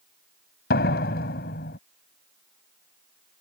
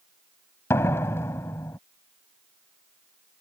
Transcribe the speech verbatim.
(no speech)